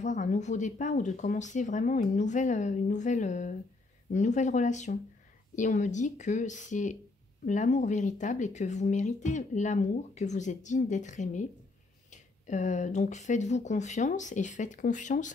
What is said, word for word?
avoir un nouveau départ ou de commencer vraiment une nouvelle, une nouvelle, une nouvelle relation. Et on me dit que c'est l'amour véritable et que vous méritez l'amour, que vous êtes digne d'être aimé. Euh, donc faites-vous confiance et faites confiance